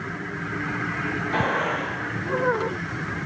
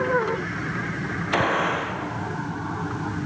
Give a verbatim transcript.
(no speech)